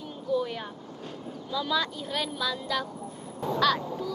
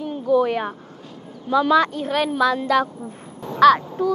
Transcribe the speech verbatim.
Ngoya. Mama Irene Mandaku. At